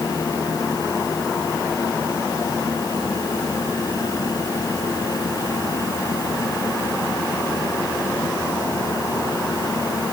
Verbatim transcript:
(no speech)